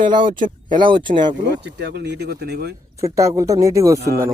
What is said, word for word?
ఎలా వచ్చి ఎలా వచ్చినాయి ఆకులు? చిట్టి ఆకులు నీటిగా వస్తున్నాయి, చిట్టాకులతో నీటిగా వస్తుంది.